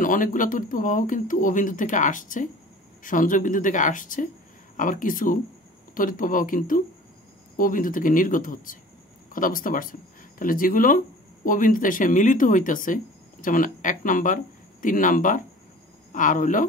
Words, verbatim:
অনেকগুলো তড়িৎ প্রবাহ কিন্তু ও বিন্দু থেকে আসছে, সংযোগ বিন্দু থেকে আসছে, আবার কিছু তড়িৎ প্রবাহ কিন্তু ও বিন্দু থেকে নির্গত হচ্ছে। কথা বুঝতে পারছেন? তাহলে যেগুলো ও বিন্দুতে এসে মিলিত হইতেছে, যেমন এক নাম্বার, তিন নাম্বার আর হইল